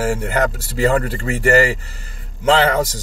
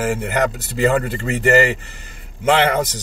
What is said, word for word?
and it happens to be a hundred degree day, my house is